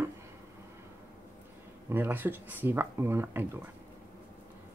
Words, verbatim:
nella successiva uno e due.